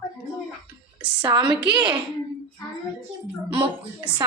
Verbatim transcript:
స్వామికి మొ